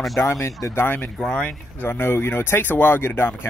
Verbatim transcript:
on a diamond, the diamond grind, because I know, you know, it takes a while to get a diamond count.